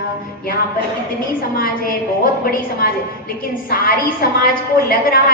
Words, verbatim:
यहाँ पर कितनी समाज है, बहुत बड़ी समाज है, लेकिन सारी समाज को लग रहा